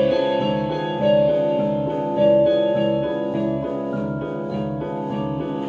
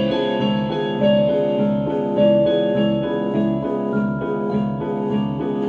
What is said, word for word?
(no speech)